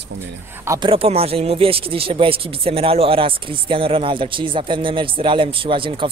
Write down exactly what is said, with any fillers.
wspomnienia. A propos marzeń, mówiłeś kiedyś, że byłeś kibicem Realu oraz Cristiano Ronaldo, czyli zapewne mecz z Realem przy Łazienkowskiej